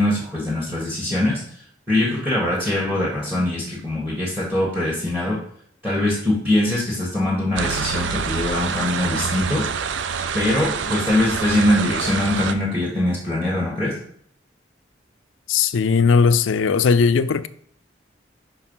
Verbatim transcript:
y pues de nuestras decisiones, pero yo creo que la verdad sí hay algo de razón, y es que como que ya está todo predestinado, tal vez tú pienses que estás tomando una decisión que te lleva a un camino distinto, pero pues tal vez estás yendo en dirección a un camino que ya tenías planeado, ¿no crees? Sí, no lo sé. O sea, yo, yo creo que